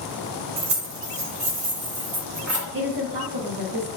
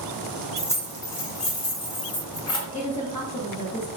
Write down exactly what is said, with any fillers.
It is impossible that this